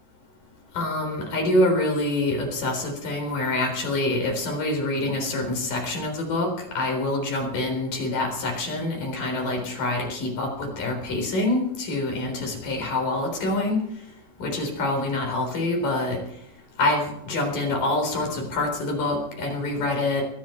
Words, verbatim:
Um, I do a really obsessive thing where I actually, if somebody's reading a certain section of the book, I will jump into that section and kind of like try to keep up with their pacing to anticipate how well it's going, which is probably not healthy, but I've jumped into all sorts of parts of the book and reread it